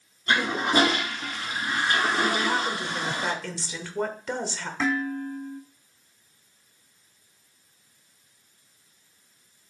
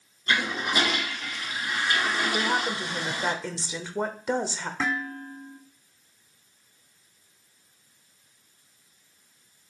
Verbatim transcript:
What happened to him at that instant? What does happen?